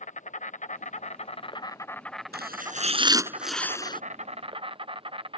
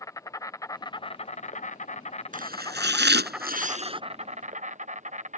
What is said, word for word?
(no speech)